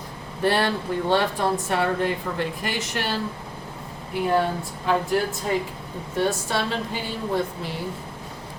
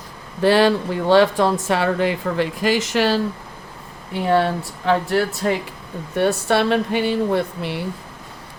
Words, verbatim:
Then we left on Saturday for vacation, and I did take this diamond painting with me.